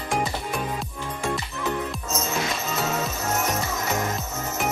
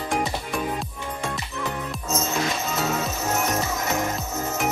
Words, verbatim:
(no speech)